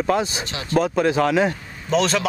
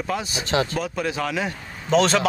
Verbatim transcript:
पास बहुत परेशान है। बहुत सब